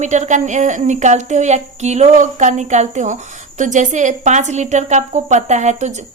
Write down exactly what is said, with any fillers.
metre का निकालते हो या किलो का निकालते हो, तो जैसे पाँच लीटर का आपको पता है तो